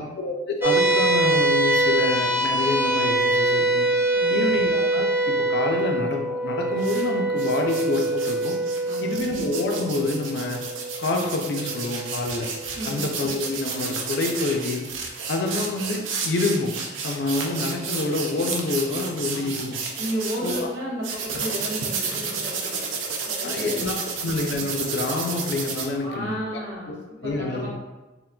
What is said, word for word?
அப்போ வந்து அதுக்கான ஒரு சில நெறைய இந்த மாரி எக்ஸர்சைஸ் இருக்குங்க. ஈவினிங் ஆனா, இப்போ காலையில நடப்போம். நடக்கும்போது நமக்கு பாடிக்கு ஒர்க் அவுட் இருக்கும். இதுவே நம்ம ஓடும்போது நம்ம கால் அப்படின்னு சொல்லுவோம் கால்ல. அந்த பகுதி நம்மளோட துடைப்பகுதி அதெல்லாம் வந்து இருக்கும். நம்ம வந்து நடக்கிறத விட ஓடும்போது தான் அது வந்து இருக்கும். நீங்க ஓடுவாங்க அந்த பக்கத்துல அ எ நான் சொன்னேன் இல்லைங்களா, என்னோட கிராமம் அப்படிங்கிறதுனால எனக்கு ஆ. நீங்க